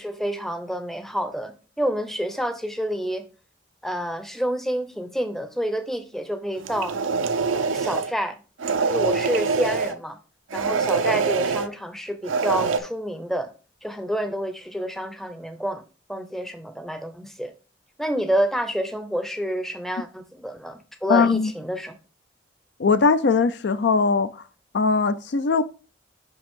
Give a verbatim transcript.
是非常的美好的。因为我们学校其实离呃市中心挺近的，坐一个地铁就可以到小寨。就我是西安人嘛，然后小寨这个商场是比较出名的，就很多人都会去这个商场里面逛逛街什么的，买东西。那你的大学生活是什么样子的呢？除了疫情的时候。我大学的时候，嗯、其实